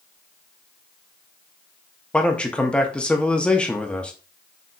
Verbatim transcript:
Why don't you come back to civilization with us?